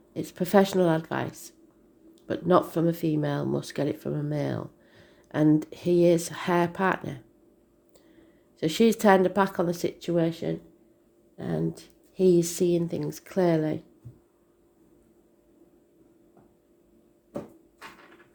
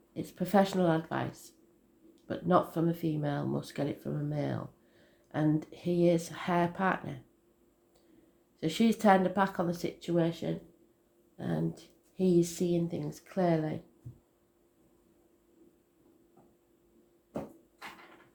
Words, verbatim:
It's professional advice, but not from a female, must get it from a male. And he is her partner. So she's turned her back on the situation and he's seeing things clearly.